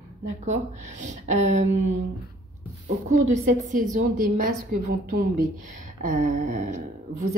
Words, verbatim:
D'accord. euh, Au cours de cette saison, des masques vont tomber. Euh, vous